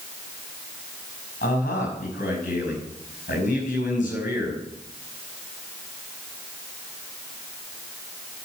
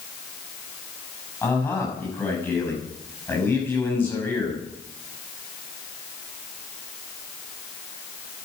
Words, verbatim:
Aha, he cried gaily, I leave you in Zaire.